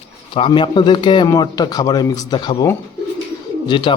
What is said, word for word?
তো আমি আপনাদেরকে এমন একটা খাবারের মিক্স দেখাবো যেটা